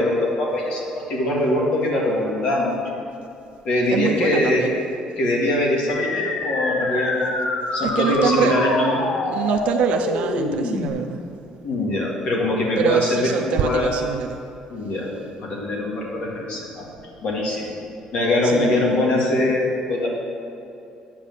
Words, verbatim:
papel es particular de Word que la recomendamos. Pero diría que, que debería haber esa primero o en realidad son es que no están, re, no están relacionadas entre sí, la verdad. Ya, yeah, pero como que me pero pueda servir son temáticas similares. Ya, para tener un valor de referencia. Buenísimo. Me quedaron, sí. me quedaron buenas. Eh,